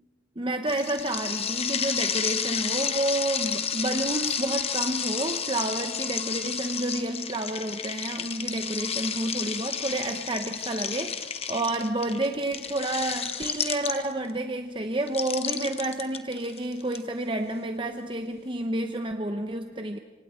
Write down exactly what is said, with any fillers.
मैं तो ऐसा चाह रही थी कि जो डेकोरेशन हो वो बलून्स बहुत कम हो, फ्लावर की डेकोरेशन जो रियल फ्लावर होते हैं उनकी डेकोरेशन हो थोड़ी बहुत, थोड़े एस्थेटिक सा लगे। और बर्थडे केक थोड़ा तीन लेयर वाला बर्थडे केक चाहिए, वो भी मेरे को ऐसा नहीं चाहिए कि कोई सा भी रैंडम, मेरे को ऐसा चाहिए कि थीम बेस्ड जो मैं बोलूँगी उस तरीके